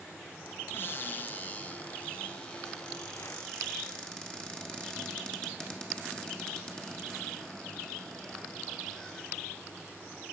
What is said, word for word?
(no speech)